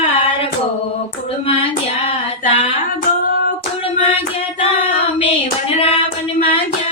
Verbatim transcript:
ગોકુળમાં ગયા તા, ગોકુળમાં ગયા તા અમે વનરાવનમાં ગયા.